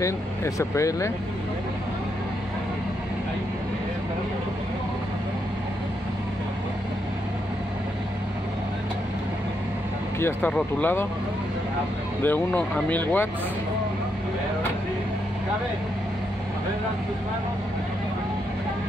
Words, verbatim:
En S P L aquí ya está rotulado de uno a mil watts.